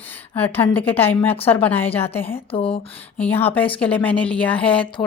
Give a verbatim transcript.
ठंड के टाइम में अक्सर बनाए जाते हैं। तो यहाँ पे इसके लिए मैंने लिया है थोड़ा